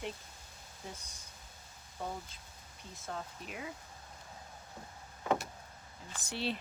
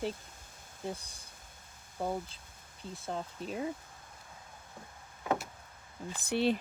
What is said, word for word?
take this bulge piece off here and see